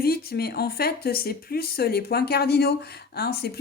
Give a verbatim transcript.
vite, mais en fait, c'est plus les points cardinaux, hein, c'est plus